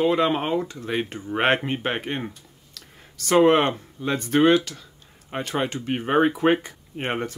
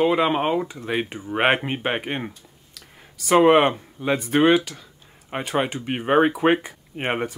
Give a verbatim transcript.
Though them out, they drag me back in. So uh, let's do it. I try to be very quick. Yeah, that's